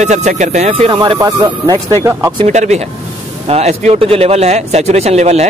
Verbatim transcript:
Check करते हैं। फिर हमारे पास नेक्स्ट एक ऑक्सीमीटर भी है। एस पी ओ टू जो लेवल है, सैचुरेशन लेवल है,